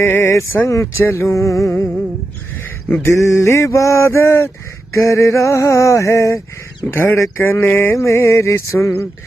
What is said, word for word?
संग चलूं, दिल इबादत कर रहा है, धड़कने मेरी सुन।